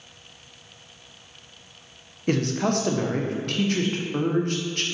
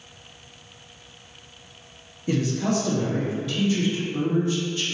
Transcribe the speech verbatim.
It is customary for teachers to urge